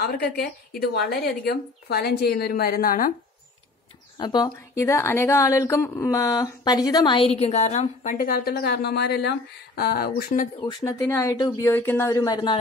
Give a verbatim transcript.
അവർക്കൊക്കെ ഇത് വളരെയധികം ഫലം ചെയ്യുന്ന ഒരു മരുന്നാണ്. അപ്പോൾ ഇത് അനേക ആളുകൾക്കും പരിചിതമായിരിക്കും. കാരണം പണ്ട് കാലത്തുള്ള കാരണവന്മാരെല്ലാം ഉഷ്ണ ഉഷ്ണത്തിനായിട്ട് ഉപയോഗിക്കുന്ന ഒരു മരുന്നാണ്.